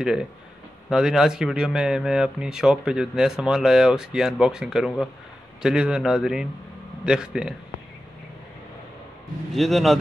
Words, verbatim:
रहे। नाज़रीन, आज की वीडियो में मैं अपनी शॉप पे जो नया सामान लाया उसकी अनबॉक्सिंग करूँगा। चलिए तो नाज़रीन देखते हैं। ये तो